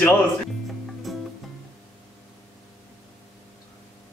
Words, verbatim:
Raus.